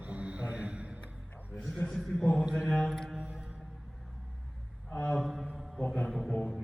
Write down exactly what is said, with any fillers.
Pamiętanie. Życzę wszystkim powodzenia, a potem po południu